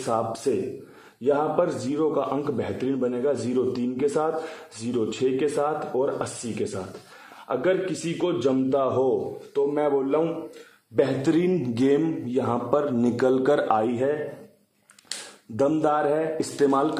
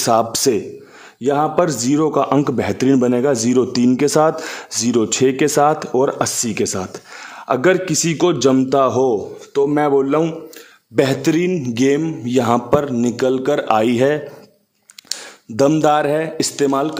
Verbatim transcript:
हिसाब से यहाँ पर जीरो का अंक बेहतरीन बनेगा, जीरो तीन के साथ, जीरो छः के साथ और अस्सी के साथ। अगर किसी को जमता हो तो मैं बोल रहा हूँ बेहतरीन गेम यहाँ पर निकल कर आई है, दमदार है, इस्तेमाल